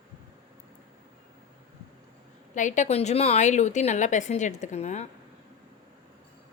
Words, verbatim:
லைட்டாக கொஞ்சமாக ஆயில் ஊற்றி நல்லா பிசைஞ்சு எடுத்துக்கோங்க.